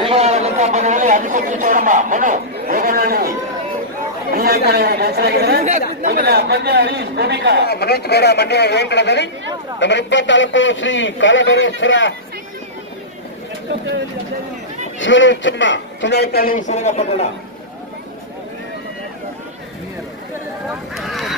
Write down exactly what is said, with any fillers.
ಅಭಿಷೇಕ್ ಚೌಡಮ್ಮ ಮನು ಹೋಗನಹಳ್ಳಿ ಪಂದ್ಯ ಹರೀಶ್ ಭೂಮಿಕಾ ಮನೋಜ್ ಗೌಡ ಮಂಡ್ಯ ವೇಂಕಟದಲ್ಲಿ ನಂಬರ್ ಇಪ್ಪತ್ನಾಲ್ಕು ಶ್ರೀ ಕಾಲಭೈರೇಶ್ವರ ಶಿವರುಚ್ಚಮ್ಮ ಚುನಾಯಿತಳ್ಳಿ ಶ್ರೀರಂಗಪಟ್ಟಣ.